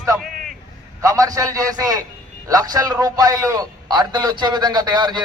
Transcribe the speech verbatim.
commercial చేసి లక్షల రూపాయలు అర్థులు వచ్చే విధంగా తయారు